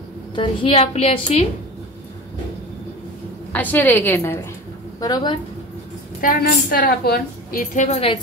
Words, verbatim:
तर ही आपली अशी अशी रेघ येणार आहे, बरोबर. त्यानंतर आपण इथे बघायचं